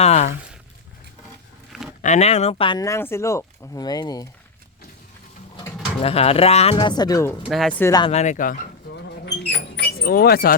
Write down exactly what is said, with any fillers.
อ่าอ่านั่งน้องปันนั่งสิลูกเห็นไหมนี่นะคะร้านวัสดุนะคะซื้อร้านมาไหนก่อนโอ้สอ